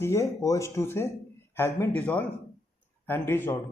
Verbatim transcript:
सी ए O H two से has been dissolve and reach out.